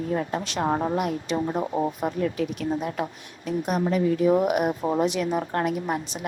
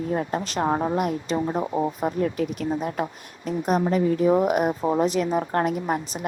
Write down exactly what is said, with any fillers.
ഈ വട്ടം ഷാളുള്ള ഐറ്റവും കൂടെ ഓഫറിൽ ഇട്ടിരിക്കുന്നത് കേട്ടോ. നിങ്ങൾക്ക് നമ്മുടെ വീഡിയോ ഫോളോ ചെയ്യുന്നവർക്കാണെങ്കിൽ മനസ്സിലാവും.